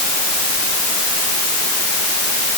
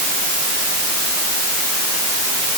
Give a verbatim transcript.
(no speech)